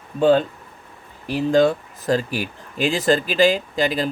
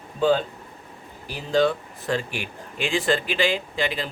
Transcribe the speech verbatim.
Bulb in the circuit. Hey J circuit आहे त्या ठिकाणी